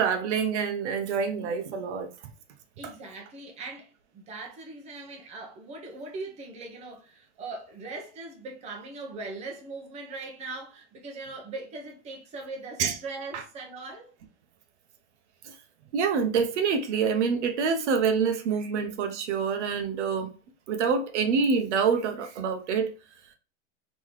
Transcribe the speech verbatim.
traveling and enjoying life a lot. Exactly, and that's the reason. I mean, uh, what do- what do you think? Like, you know, uh, rest is becoming a wellness movement right now, because you know because it takes away the stress and all. Yeah, definitely. I mean, it is a wellness movement for sure, and uh, without any doubt or- about it,